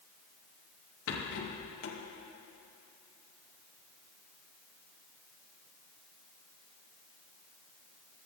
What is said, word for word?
(no speech)